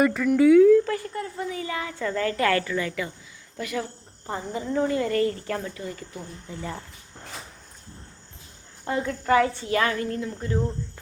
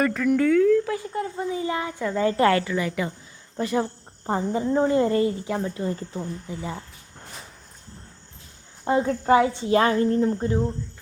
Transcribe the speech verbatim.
പോയിട്ടുണ്ട്. പക്ഷെ കുഴപ്പമൊന്നുമില്ല, ചെറുതായിട്ടേ ആയിട്ടുള്ളൂ കേട്ടോ. പക്ഷെ പന്ത്രണ്ട് മണി വരെ ഇരിക്കാൻ പറ്റുമോ എനിക്ക് തോന്നുന്നില്ല. അതൊക്കെ ട്രൈ ചെയ്യാം. ഇനി നമുക്കൊരു